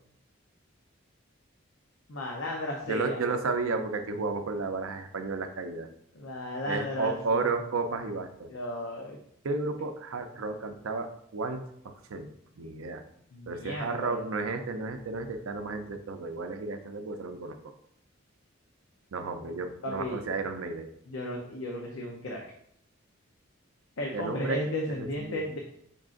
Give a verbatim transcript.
Malandra Yo lo, yo lo sea. sabía porque aquí jugamos con la baraja española caída. Es Malandra o- sea. oro, copas y bastos. Yo, ¿Qué grupo hard rock cantaba White Option? Ni idea. Pero si es hard rock, no es este, no es este, no es este, está nomás entre estos dos. Igual es ir a esta de porque se lo conozco. No, hombre, yo no me Papi, conocía Iron Maiden. yo, no, yo creo que soy un crack. El El hombre hombre es descendiente de